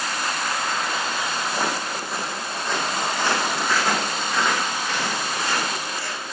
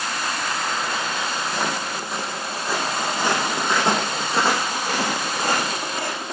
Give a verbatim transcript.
(no speech)